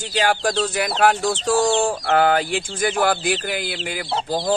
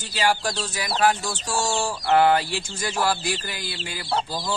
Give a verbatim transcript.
ठीक है, आपका दोस्त जैन खान। दोस्तों आ, ये चूजे जो आप देख रहे हैं ये मेरे बहुत